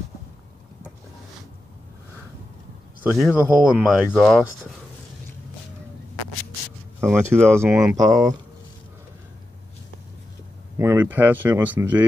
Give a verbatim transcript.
So here's a hole in my exhaust on my two thousand one Impala. We're going to be patching it with some J